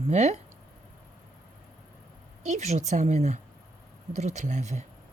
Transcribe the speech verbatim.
My i wrzucamy na drut lewy.